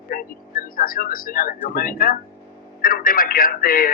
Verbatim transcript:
de digitalización de señales biomédicas. Era un tema que antes